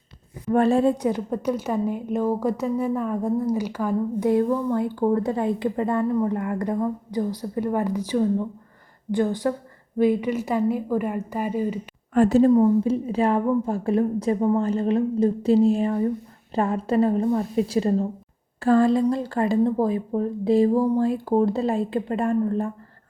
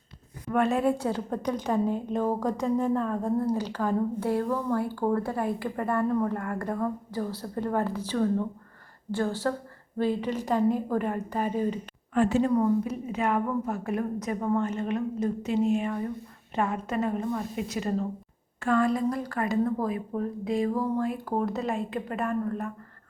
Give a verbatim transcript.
വളരെ ചെറുപ്പത്തിൽ തന്നെ ലോകത്തിൽ നിന്ന് അകന്നു നിൽക്കാനും ദൈവവുമായി കൂടുതൽ ഐക്യപ്പെടാനുമുള്ള ആഗ്രഹം ജോസഫിൽ വർദ്ധിച്ചു വന്നു. ജോസഫ് വീട്ടിൽ തന്നെ ഒരു അൾത്താര ഒരുക്കി. അതിനു മുൻപിൽ രാവും പകലും ജപമാലകളും ലുത്തിനിയയും പ്രാർത്ഥനകളും അർപ്പിച്ചിരുന്നു. കാലങ്ങൾ കടന്നുപോയപ്പോൾ ദൈവവുമായി കൂടുതൽ ഐക്യപ്പെടാനുള്ള